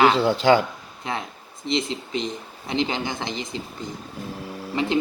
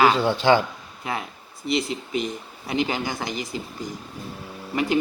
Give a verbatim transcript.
ยุทธศาสตร์ชาติใช่ยี่สิบปีอันนี้แผนการศึกษายี่สิบปีมันจะ